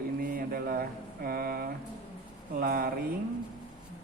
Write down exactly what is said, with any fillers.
Ini adalah uh, laring